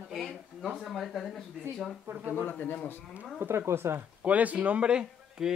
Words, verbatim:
Eh, no sea maleta, denme su dirección, sí, por porque favor. No la tenemos. Otra cosa, ¿cuál es su nombre?